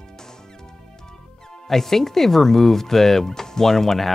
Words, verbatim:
I think they've removed the one and one half